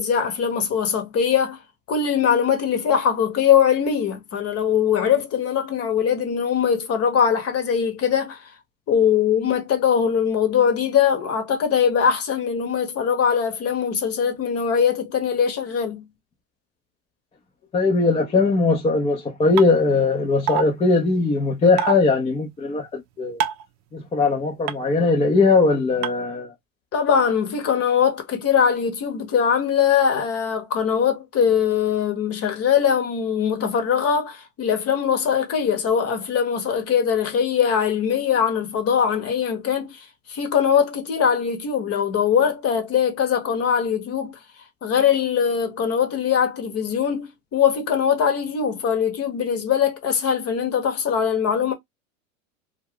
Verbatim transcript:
إذاعة أفلام وثائقية، كل المعلومات اللي فيها حقيقية وعلمية. فأنا لو عرفت إن أنا أقنع ولادي إن هم يتفرجوا على حاجة زي كده وهم اتجهوا للموضوع دي ده أعتقد هيبقى أحسن من إن هم يتفرجوا على أفلام ومسلسلات من النوعيات التانية اللي هي شغالة. طيب هي الأفلام الموث- الوثائقية آه، الوثائقية دي متاحة، يعني ممكن الواحد آه، يدخل على مواقع معينة يلاقيها ولا؟ طبعا في قنوات كتير على اليوتيوب بتبقى عاملة آه، قنوات آه، شغالة متفرغة للأفلام الوثائقية، سواء أفلام وثائقية تاريخية علمية عن الفضاء عن أيا كان. في قنوات كتير على اليوتيوب، لو دورت هتلاقي كذا قناة على اليوتيوب غير القنوات اللي هي على التلفزيون. هو في قنوات على اليوتيوب، فاليوتيوب بالنسبة لك أسهل في إن أنت تحصل على المعلومة